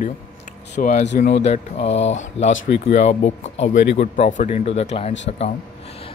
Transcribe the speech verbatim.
video. So as you know that uh, last week we have booked a very good profit into the client's account,